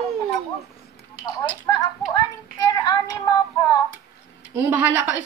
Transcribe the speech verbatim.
Oy, ma, ako aning pera ani mo po. Ang bahala ka